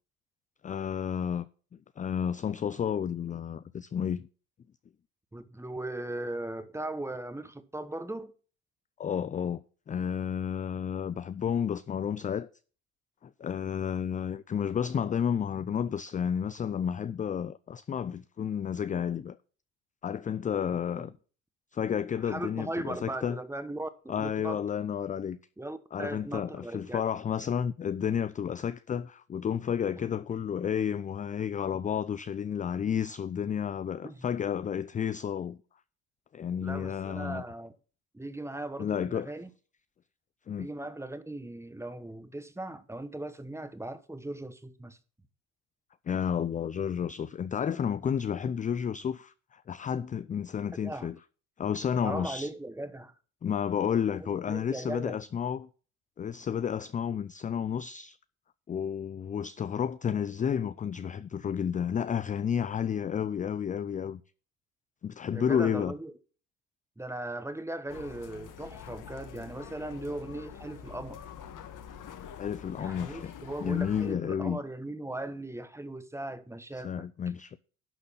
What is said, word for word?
آه آه عصام صوصة ولا اسمه ايه؟ وبتاع وامين خطاب برضو. اه اه آه، بحبهم بسمع لهم ساعات. آه يمكن مش بسمع دايما مهرجانات، بس يعني مثلا لما احب اسمع بتكون مزاجي عالي بقى. عارف انت، فجأة كده حابب الدنيا بتبقى تهايبر بقى ساكتة. كده، فاهم اللي هو ايوه، نطلع. الله ينور عليك. يلا عارف انت، نتنطط يا في رجاله. الفرح مثلا الدنيا بتبقى ساكتة، وتقوم فجأة كده كله قايم وهيجي على بعضه وشايلين العريس، والدنيا بقى فجأة بقت هيصة و... لا يعني بس انا آه بيجي معايا برضو لا في جو... الاغاني. مم. بيجي معايا في الاغاني لو تسمع، لو انت بقى سميع هتبقى عارفه جورج وسوف مثلا. يا الله، جورج وسوف! انت عارف انا ما كنتش بحب جورج وسوف لحد من سنتين جدع، فاتوا، او سنة حرام عليك ونص. يا جدع. ما بقول لك، هو حرام انا عليك يا لسه بادئ جدع. اسمعه، لسه بادئ اسمعه من سنة ونص، و... واستغربت انا ازاي ما كنتش بحب الراجل ده. لا، اغانيه عالية قوي قوي قوي قوي. يا بتحب له جدع ايه ده بقى؟ الراجل، ده انا الراجل ليه اغاني تحفه بجد، يعني مثلا ليه اغنيه حلف القمر. حلف القمر، بص هو بيقول لك جميلة حلف قوي. القمر يمين وقال لي يا حلو ساعه ما شافك. ساعة ما جه.